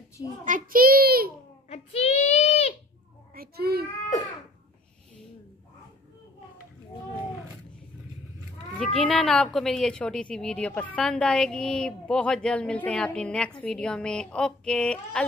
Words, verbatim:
अच्छी अच्छी अच्छी अच्छी यकीनन आपको मेरी ये छोटी सी वीडियो पसंद आएगी। बहुत जल्द मिलते हैं अपनी नेक्स्ट वीडियो में। ओके।